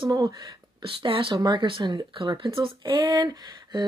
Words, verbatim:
personal stash of markers and color pencils, and